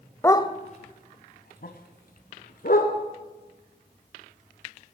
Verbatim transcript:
(no speech)